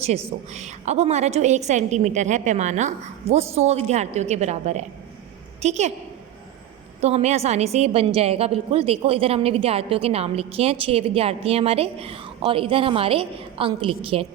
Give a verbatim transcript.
छः सौ। अब हमारा जो एक सेंटीमीटर है पैमाना वो सौ विद्यार्थियों के बराबर है, ठीक है। तो हमें आसानी से ये बन जाएगा बिल्कुल। देखो इधर हमने विद्यार्थियों के नाम लिखे हैं, छः विद्यार्थी हैं हमारे, और इधर हमारे अंक लिखे हैं।